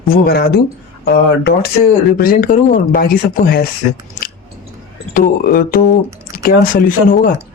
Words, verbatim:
वो बना दूँ, डॉट से रिप्रेजेंट करूँ और बाकी सबको हैश से, तो तो क्या सोल्यूशन होगा?